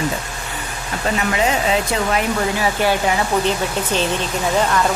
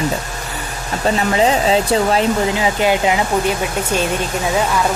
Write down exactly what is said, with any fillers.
ഉണ്ട്. അപ്പം നമ്മൾ ചൊവ്വായും ബുധനും ഒക്കെ ആയിട്ടാണ് പുതിയ ബെഡ് ചെയ്തിരിക്കുന്നത്. അറുപത്